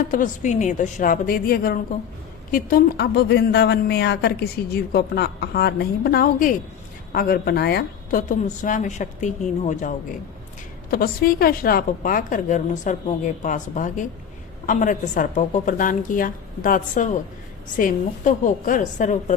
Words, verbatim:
तपस्वी ने तो श्राप दे दिया गरुड़ को कि तुम अब वृंदावन में आकर किसी जीव को अपना आहार नहीं बनाओगे, अगर बनाया तो तुम स्वयं शक्तिहीन हो जाओगे। तपस्वी का श्राप पाकर गरुड़ सर्पों के पास भागे, अमृत सर्पों को प्रदान किया। दातसव से मुक्त होकर सर्व